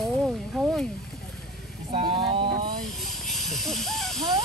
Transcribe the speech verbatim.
Ôi, thôi. Sao?